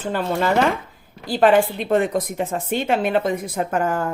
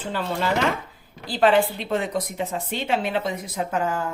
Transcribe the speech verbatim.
una monada. Y para este tipo de cositas así, también la podéis usar para